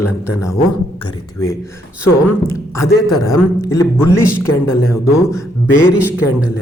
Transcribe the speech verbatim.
ಅಂತ ನಾವು ಕರಿತೀವಿ. ಸೊ ಅದೇ ಥರ ಇಲ್ಲಿ ಬುಲ್ಲಿಶ್ ಕ್ಯಾಂಡಲ್ ಯಾವುದು, ಬೇರಿಶ್ ಕ್ಯಾಂಡಲ್